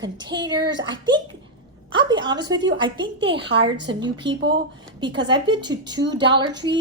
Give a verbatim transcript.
containers. I think, I'll be honest with you, I think they hired some new people because I've been to two Dollar Trees